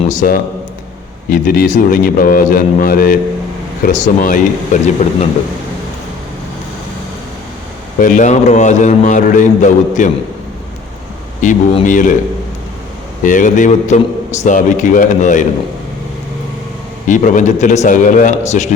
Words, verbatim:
മൂസ, ഇദ്രീസ് തുടങ്ങിയ പ്രവാചകന്മാരെ ഹ്രസ്വമായി പരിചയപ്പെടുത്തുന്നുണ്ട്. അപ്പോൾ എല്ലാ പ്രവാചകന്മാരുടെയും ദൗത്യം ഈ ഭൂമിയിൽ ഏകദൈവത്വം സ്ഥാപിക്കുക എന്നതായിരുന്നു. ഈ പ്രപഞ്ചത്തിലെ സകല സൃഷ്ടി